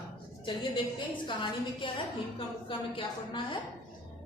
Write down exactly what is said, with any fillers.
चलिए देखते हैं इस कहानी में क्या है। भीम का मुक्का में क्या पढ़ना है।